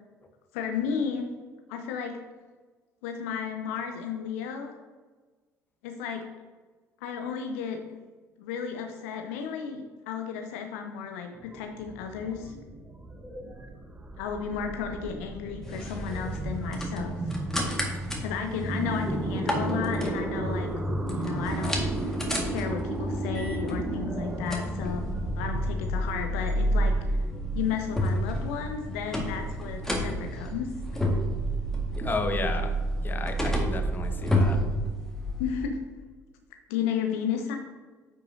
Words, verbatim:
For me, I feel like with my Mars and Leo, it's like I only get really upset. Mainly, I will get upset if I'm more like protecting others. I will be more prone to get angry for someone else than myself. Cause I can, I know I can handle a lot, and I know like, you know, I don't care what people say or things like that. So I don't take it to heart. But if like you mess with my loved ones, then that's when the temper comes. Oh yeah, yeah, I, I can definitely see that. Do you know your Venus sign?